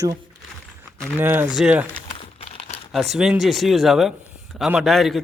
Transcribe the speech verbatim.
અને જે આ સીએનજી સીવીઝ આવે આમાં ડાયરેક્ટ